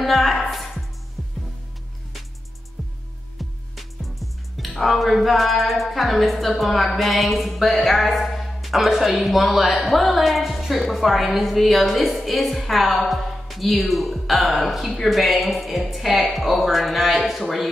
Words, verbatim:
Not. All revived. Kind of messed up on my bangs, but guys, I'm gonna show you one last one last trick before I end this video. This is how you um, keep your bangs intact overnight, so where you